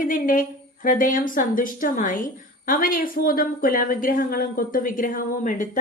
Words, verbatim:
ദാവീദിന്റെ ഹൃദയം സന്തുഷ്ടമായി. അവൻ എഫോദും കുലവിഗ്രഹങ്ങളും കൊത്തുവിഗ്രഹവും എടുത്ത്